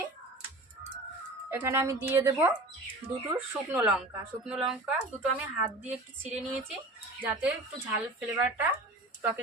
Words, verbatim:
এখানে আমি দিয়ে দেব দুটো শুকনো লঙ্কা শুকনো লঙ্কা দুটো আমি হাত দিয়ে একটু ছিঁড়ে নিয়েছি যাতে একটু ঝাল ফ্লেভারটা